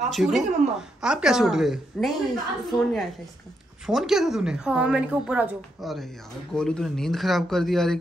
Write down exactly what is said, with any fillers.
आप ठीक हो मम्मा? आप कैसे उठ गए? नहीं फोन नहीं आया था इसका। फोन किया था तूने? हाँ मैंने कहा ऊपर आ जाओ। अरे यार गोलू तूने नींद खराब कर दी यार।